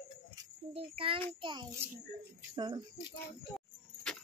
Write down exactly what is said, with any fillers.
दुकान का है। हाँ।